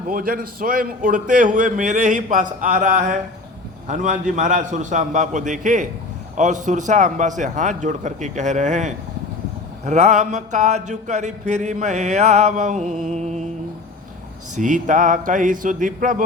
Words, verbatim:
भोजन स्वयं उड़ते हुए मेरे ही पास आ रहा है। हनुमान जी महाराज सुरसा अम्बा को देखे और सुरसा अम्बा से हाथ जोड़ करके कह रहे हैं, राम काजु करि फिर मैं आवऊं, सीता कहि सुधि प्रभु